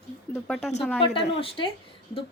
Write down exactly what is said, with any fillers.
ದುಪ್ಪಟ್ಟ ಚೆನ್ನಾಗಿದೆ. ದುಪ್ಪಟ್ಟನೂ ಅಷ್ಟೇ